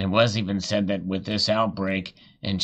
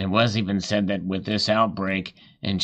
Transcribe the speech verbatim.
It was even said that with this outbreak in